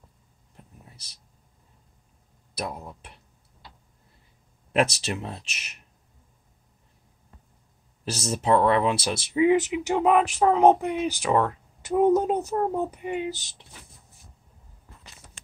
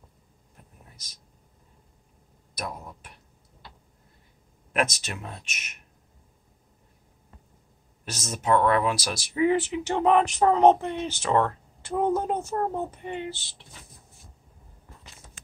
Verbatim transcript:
Put a nice dollop. That's too much. This is the part where everyone says, you're using too much thermal paste, or too little thermal paste.